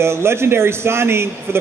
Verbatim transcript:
The legendary signing for the